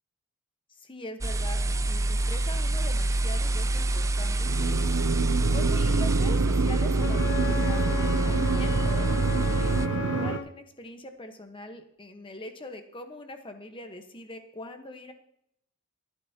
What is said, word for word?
Sí, es verdad, desestresa uno demasiado y es importante. Oye, ¿y las redes sociales en las empresas también pueden influir, igual que una experiencia personal, en el hecho de cómo una familia decide cuándo ir a